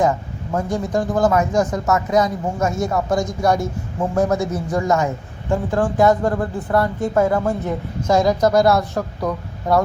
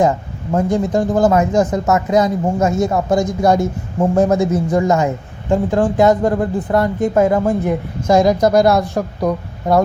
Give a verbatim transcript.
म्हणजे मित्रांनो तुम्हाला माहितीच असेल पाखऱ्या आणि भोंगा ही एक अपराजित गाडी मुंबईमध्ये बिनजोडला आहे. तर मित्रांनो त्याचबरोबर दुसरा आणखी पायरा म्हणजे सैराटचा पायरा असू शकतो.